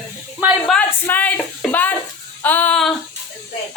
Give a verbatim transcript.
My batchmate, but uh